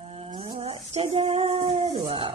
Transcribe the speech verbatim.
Ta-da! Wow.